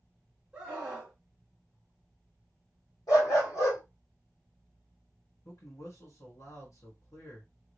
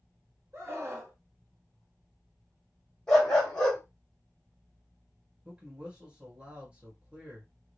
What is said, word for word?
Who can whistle so loud, so clear?